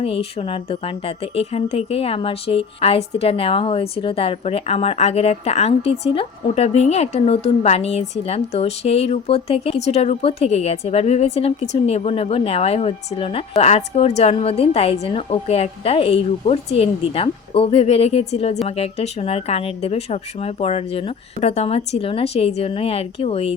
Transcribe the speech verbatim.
এই সোনার দোকানটাতে। এখান থেকেই আমার সেই আইসিটা নেওয়া হয়েছিল। তারপরে আমার আগের একটা আংটি ছিল, ওটা ভেঙে একটা নতুন বানিয়েছিলাম, তো সেই রূপোর থেকে কিছুটা রূপোর থেকে গেছে। এবার ভেবেছিলাম কিছু নেব নেব, নেওয়াই হচ্ছিল না। তো আজকে ওর জন্মদিন, তাই জন্য ওকে একটা এই রূপোর চেন দিলাম। ও ভেবে রেখেছিল যে আমাকে একটা সোনার কানের দেবে সবসময় পরার জন্য, ওটা তো আমার ছিল না, সেই জন্যই আর কি ওই